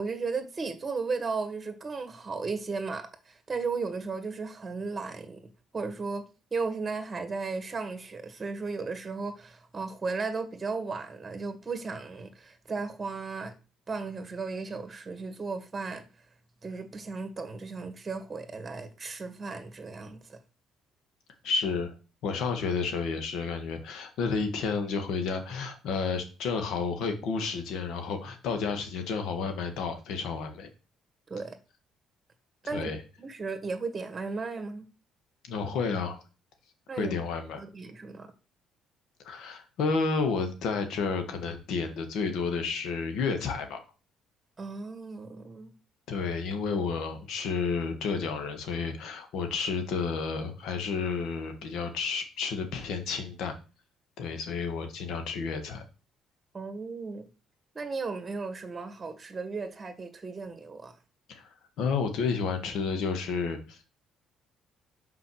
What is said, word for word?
我就觉得自己做的味道就是更好一些嘛，但是我有的时候就是很懒，或者说因为我现在还在上学，所以说有的时候呃回来都比较晚了，就不想再花半个小时到一个小时去做饭，就是不想等，就想直接回来吃饭这个样子。是我上学的时候也是感觉累了一天就回家，呃，正好我会估时间，然后到家时间正好外卖到，非常完美。对，那你对，平时也会点外卖吗？那我会啊，会那你点外卖。都点什么？呃，我在这儿可能点的最多的是粤菜吧。哦，对，因为我是浙江人，所以我吃的还是比较吃吃的偏清淡。对，所以我经常吃粤菜。哦，那你有没有什么好吃的粤菜可以推荐给我啊？呃，我最喜欢吃的就是